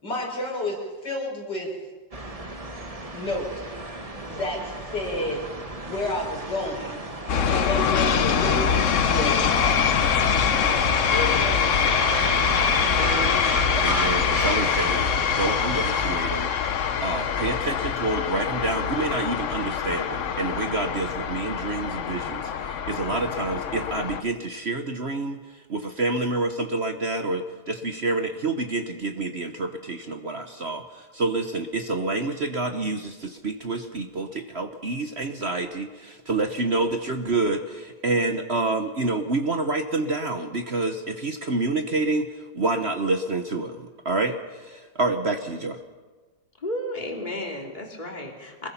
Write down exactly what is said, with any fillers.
My journal is filled with notes that said where I was going. Pay attention to it, write them down. You may not even understand them. And the way God deals with me in dreams and visions is a lot of times if I begin to share the dream with a family member or something like that, or just be sharing it, he'll begin to give me the interpretation of what I saw. So listen, it's a language that God uses to speak to his people, to help ease anxiety, to let you know that you're good. And, um, you know, we want to write them down because if he's communicating, why not listening to him? All right? All right, back to you, Joy. Amen. That's right. I